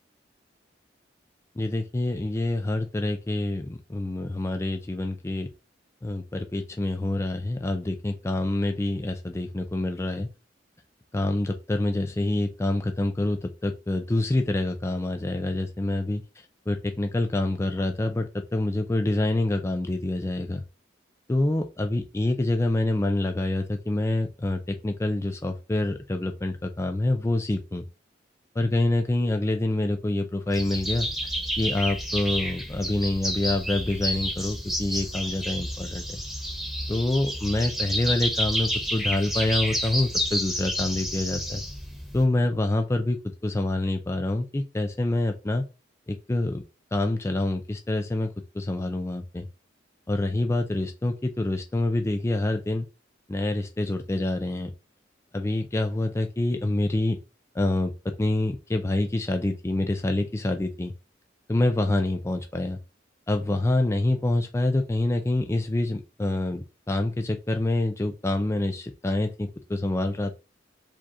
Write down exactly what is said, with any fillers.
जी देखिए, ये हर तरह के उम, हमारे जीवन के अ, परिप्रेक्ष्य में हो रहा है। आप देखें काम में भी ऐसा देखने को मिल रहा है। काम दफ़्तर में जैसे ही एक काम ख़त्म करूँ तब तक दूसरी तरह का काम आ जाएगा। जैसे मैं अभी कोई टेक्निकल काम कर रहा था बट तब तक मुझे कोई डिज़ाइनिंग का काम दे दिया जाएगा। तो अभी एक जगह मैंने मन लगाया था कि मैं अ, टेक्निकल जो सॉफ्टवेयर डेवलपमेंट का काम है वो सीखूँ। पर कहीं न कहीं अगले दिन मेरे को ये प्रोफ़ाइल मिल गया कि आप अ, अभी नहीं, अभी आप वेब डिज़ाइनिंग करो क्योंकि ये काम ज़्यादा इम्पोर्टेंट है। तो मैं पहले वाले काम में खुद को ढाल पाया होता हूँ, तब तक दूसरा काम दे दिया जाता है। तो मैं वहाँ पर भी खुद को सँभाल नहीं पा रहा हूँ कि कैसे मैं अपना एक काम चलाऊँ, किस तरह से मैं खुद को सँभालूँ वहाँ पे। और रही बात रिश्तों की, तो रिश्तों में भी देखिए हर दिन नए रिश्ते जुड़ते जा रहे हैं। अभी क्या हुआ था कि मेरी अ, पत्नी के भाई की शादी थी, मेरे साले की शादी थी, तो मैं वहाँ नहीं पहुँच पाया। अब वहाँ नहीं पहुँच पाया तो कहीं न कहीं इस बीच अ, काम के चक्कर में जो काम में अनिश्चितताएँ थी, खुद को सँभाल रहा था,